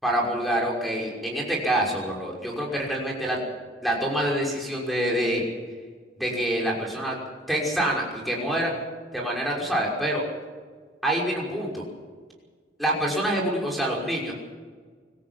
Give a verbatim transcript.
para Pulgar, ok. En este caso, bro, yo creo que realmente la, la toma de decisión de, de, de que la persona esté sana y que muera de manera, tú sabes, pero ahí viene un punto. Las personas evolucionan, o sea, los niños